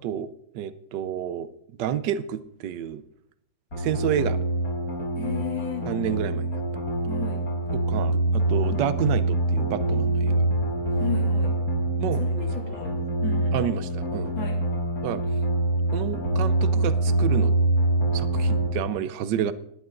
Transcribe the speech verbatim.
と、えっと、ダンケルクっていう戦争映画、へえ。さんねんぐらい前にあったはい。とか、あと、ダークナイトっていうバットマンの映画はいはい。あ、それも見たことある。うんうあ、見ました。うん。ん。はい。まあ、この監督が作るの作品ってあんまり外れが